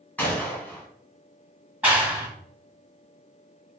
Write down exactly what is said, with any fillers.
(no speech)